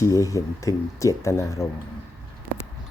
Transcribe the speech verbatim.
ชี้ให้เห็นถึงเจตนารมณ์